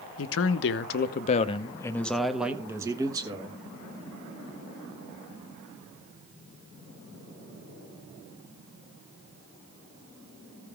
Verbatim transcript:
He turned there to look about him, and his eye lightened as he did so.